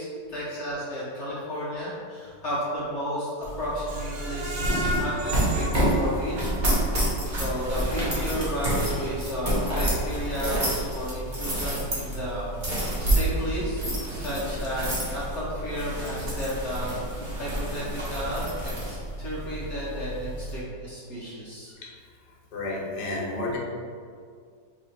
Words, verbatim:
Texas, and California have the most approximately six hundred people per week. So the figure varies with uh, criteria for inclusion in the state list, such as unconfirmed accidental, hypothetical, extirpated, and extinct species. Right, and more